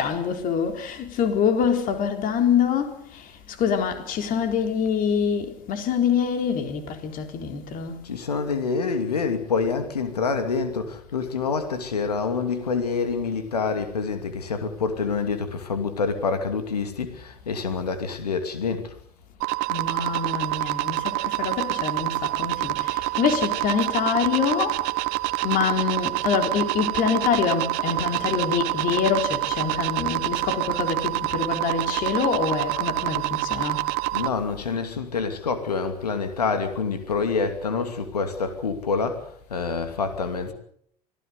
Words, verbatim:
Su, su Google sto guardando. Scusa, ma ci sono degli ma ci sono degli aerei veri parcheggiati dentro? Ci sono degli aerei veri, puoi anche entrare dentro. L'ultima volta c'era uno di quegli aerei militari, presente, che si apre il portellone dietro per far buttare i paracadutisti, e siamo andati a sederci dentro. Mamma mia, mi sa che questa cosa piacerebbe un sacco. Invece il planetario, ma allora il, il planetario è un, è un planetario ve- vero, cioè c'è un, un telescopio, qualcosa che per riguardare il cielo, o è come, come funziona? No, non c'è nessun telescopio, è un planetario, quindi proiettano su questa cupola eh, fatta a mezzo